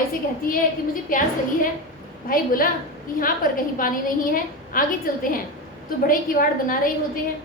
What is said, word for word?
से कहती है कि मुझे प्यास लगी है। भाई बोला कि यहाँ पर कहीं पानी नहीं है, आगे चलते हैं। तो बड़े किवाड़ बना रहे होते हैं।